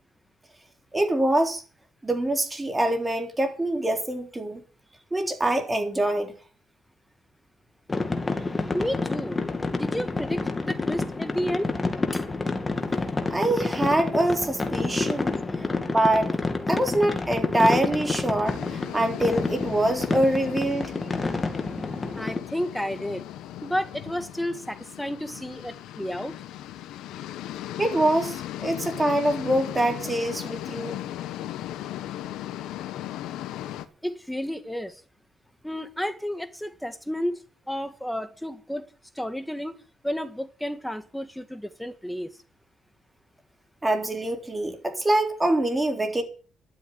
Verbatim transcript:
It was. The mystery element kept me guessing too, which I enjoyed. Me too. Did you predict the twist at the end? I had a suspicion, but I was not entirely sure until it was uh, revealed. I think I did, but it was still satisfying to see it play out. It was. It's a kind of book that stays with you. It really is. Hmm, I think it's a testament of uh, to good storytelling when a book can transport you to different place. Absolutely. It's like a mini vacation